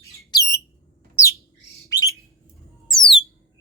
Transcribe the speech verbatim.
(no speech)